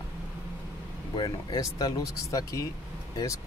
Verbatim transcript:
Bueno, esta luz que está aquí es